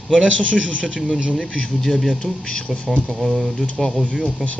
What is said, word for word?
Voilà, sur ce, je vous souhaite une bonne journée, puis je vous dis à bientôt, puis je referai encore deux trois revues encore sur